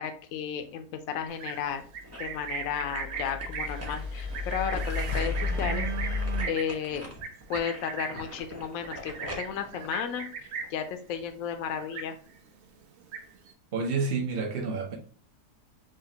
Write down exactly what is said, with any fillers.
que empezar a generar de manera ya como normal. Pero ahora con las redes sociales eh, puede tardar muchísimo menos, quizás en una semana ya te esté yendo de maravilla. Oye, sí, mira que no había